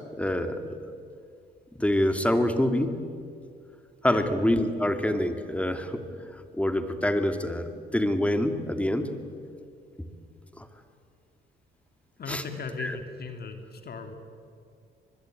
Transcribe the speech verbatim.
uh, the Star Wars movie had like a real arc ending uh, where the protagonist uh, didn't win at the end. I don't think I've even seen the Star